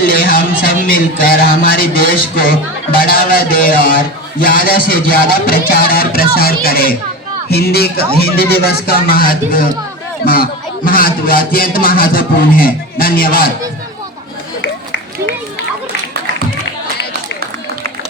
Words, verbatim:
हम सब मिलकर हमारे देश को बढ़ावा दे और ज्यादा से ज्यादा प्रचार और प्रसार करें। हिंदी हिंदी दिवस का महत्व महत्व अत्यंत महत्वपूर्ण है। धन्यवाद।